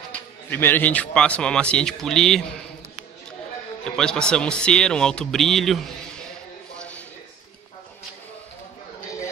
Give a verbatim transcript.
Primeiro a gente passa uma massinha de polir, depois passamos cera, um alto brilho.